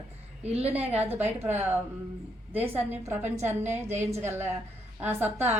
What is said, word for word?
ఇల్లునే కాదు బయట ప్ర దేశాన్ని ప్రపంచాన్నే జయించగల సత్తా